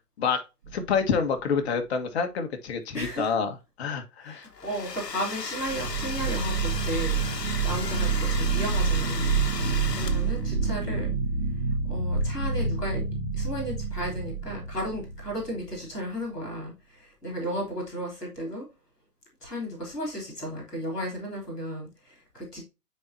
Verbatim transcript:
막 스파이처럼 막 그러고 다녔다는 거 생각해보니까 되게 재밌다. 어, 그 밤에 심야 심야 영화 볼 때 나 혼자 갈 때 되게 위험하잖아. 그러면은 주차를 어, 차 안에 누가 숨어 있는지 봐야 되니까 가로 가로등 밑에 주차를 하는 거야. 내가 영화 보고 들어왔을 때도 차 안에 누가 숨어 있을 수 있잖아. 그 영화에서 맨날 보면 그 뒤